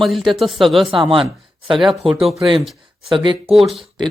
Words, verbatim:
मधील त्याचं सगळं सामान, सगळ्या फोटो फ्रेम्स, सगळे कोट्स ते